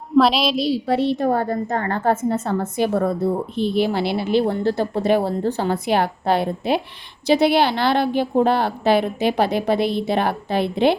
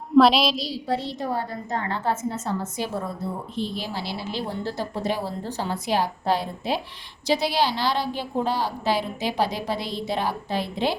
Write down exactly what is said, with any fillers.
ಮನೆಯಲ್ಲಿ ವಿಪರೀತವಾದಂಥ ಹಣಕಾಸಿನ ಸಮಸ್ಯೆ ಬರೋದು, ಹೀಗೆ ಮನೆಯಲ್ಲಿ ಒಂದು ತಪ್ಪಿದ್ರೆ ಒಂದು ಸಮಸ್ಯೆ ಆಗ್ತಾ ಇರುತ್ತೆ. ಜೊತೆಗೆ ಅನಾರೋಗ್ಯ ಕೂಡ ಆಗ್ತಾ ಇರುತ್ತೆ. ಪದೇ ಪದೇ ಈ ಥರ ಆಗ್ತಾ ಇದ್ದರೆ